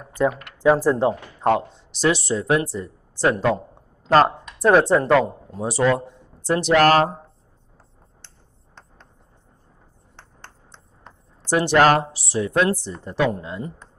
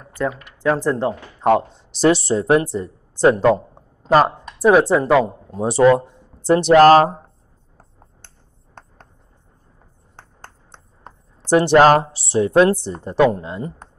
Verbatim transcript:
这样这样震动，好，使水分子震动。那这个震动，我们说增加增加水分子的动能。